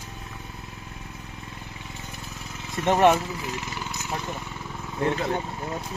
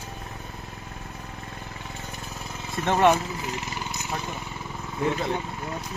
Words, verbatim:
చిన్నప్పుడు ఆల్రెడీ